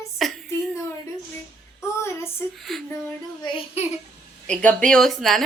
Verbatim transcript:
ಸುತ್ತಿ ನೋಡುವೆ ಊರ ಸುತ್ತಿ ನೋಡುವೆ ಗಬ್ಬಿ ಹೋಗಿ ಸ್ನಾನ